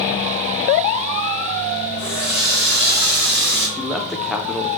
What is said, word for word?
He left the capital